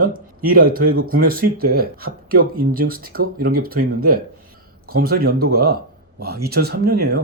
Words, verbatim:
이 라이터에 그 국내 수입대 합격 인증 스티커 이런 게 붙어 있는데 검사일 연도가 와 이천삼 년이에요.